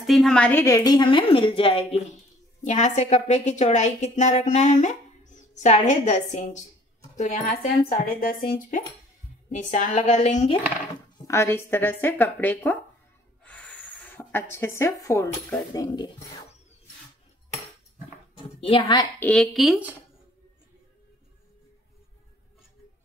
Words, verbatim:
आस्तीन हमारी रेडी हमें मिल जाएगी। यहाँ से कपड़े की चौड़ाई कितना रखना है हमें, साढ़े दस इंच। तो यहाँ से हम साढ़े दस इंच पे निशान लगा लेंगे और इस तरह से कपड़े को अच्छे से फोल्ड कर देंगे। यहाँ एक इंच